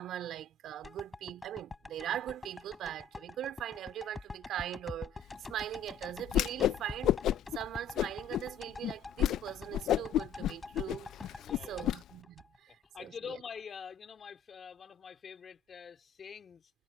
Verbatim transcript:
are like uh, good people. I mean, there are good people, but we couldn't find everyone to be kind or smiling at us. If we really find someone smiling at us, we'll be like, this person is too good to be true. So, So, And so you know, yeah. my uh, you know my f- uh, one of my favorite uh, sayings.